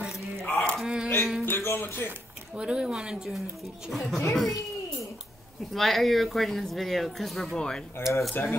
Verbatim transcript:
Ah, mm. Hey, click on the chair. What do we want to do in the future? Jerry! Why are you recording this video? Because we're bored. I got a second.